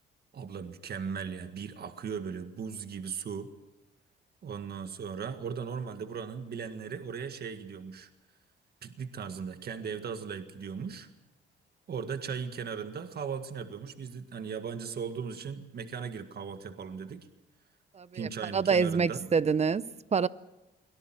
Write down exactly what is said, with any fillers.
Abla mükemmel ya. Bir akıyor böyle buz gibi su. Ondan sonra orada normalde buranın bilenleri oraya şeye gidiyormuş. Piknik tarzında kendi evde hazırlayıp gidiyormuş. Orada çayın kenarında kahvaltısını yapıyormuş. Biz de hani yabancısı olduğumuz için mekana girip kahvaltı yapalım dedik. Hint Tabii çayının para da ezmek kenarında. istediniz. Para